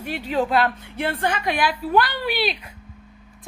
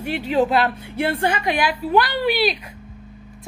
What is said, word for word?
video ba yanzu haka yafi one week